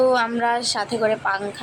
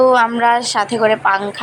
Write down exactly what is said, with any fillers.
তো আমরা সাথে করে পাংখা